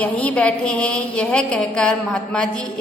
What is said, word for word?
यहीं बैठे हैं, यह कहकर महात्मा जी